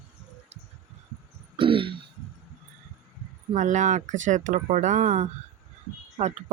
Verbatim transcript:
మళ్ళీ అక్క చేతిలో కూడా అటు